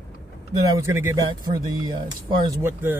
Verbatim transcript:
that I was going to get back for the, uh, as far as what the